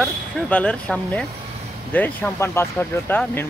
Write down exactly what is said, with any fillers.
শৈবালের সামনে যে সাম্পান ভাস্কর্যটা নির্মাণ